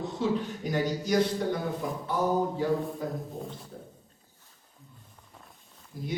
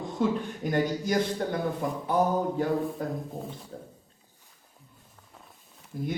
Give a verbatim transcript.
goed en uit die eerstelinge van al jou inkomste. En